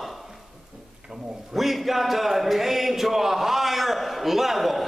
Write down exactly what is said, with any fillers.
Come on. We've got to attain to a higher level.